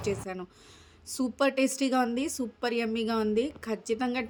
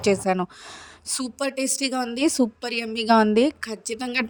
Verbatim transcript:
చేశాను. సూపర్ టేస్టీగా ఉంది, సూపర్ యమ్మీగా ఉంది. ఖచ్చితంగా